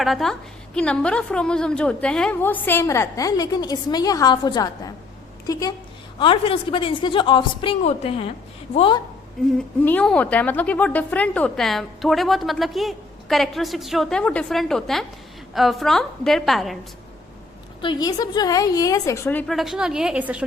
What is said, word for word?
पढ़ा था कि नंबर ऑफ क्रोमोसोम जो होते हैं वो सेम रहते हैं, लेकिन इसमें ये हाफ हो जाता है, ठीक है। और फिर उसके बाद इसके जो ऑफस्प्रिंग होते हैं वो न्यू होते हैं, मतलब कि वो डिफरेंट होते हैं थोड़े बहुत, मतलब कि कैरेक्टरिस्टिक्स जो होते हैं वो डिफरेंट होते हैं फ्रॉम देयर पेरेंट्स। तो ये सब जो है ये है सेक्सुअल रिप्रोडक्शन और ये है एसेक्सुअल